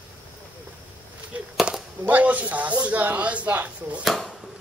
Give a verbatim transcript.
さすがに。